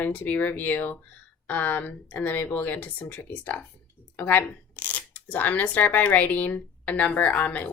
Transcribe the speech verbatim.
going to be review, um, and then maybe we'll get into some tricky stuff. Okay, so I'm going to start by writing a number on my